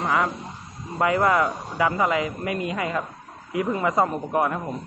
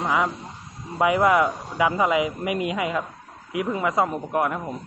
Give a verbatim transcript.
หาใบว่าดำเท่าไรไม่มีให้ครับพี่เพิ่งมาซ่อมอุปกรณ์ครับผม